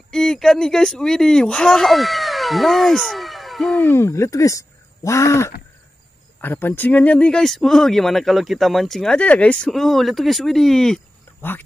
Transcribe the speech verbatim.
ikan nih guys. Widih, wow, nice. Hmm, lihat tuh guys. Wah, ada pancingannya nih guys. Uh, gimana kalau kita mancing aja ya guys? Uh, lihat tuh guys. Widih. Wah,